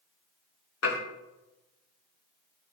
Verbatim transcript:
(no speech)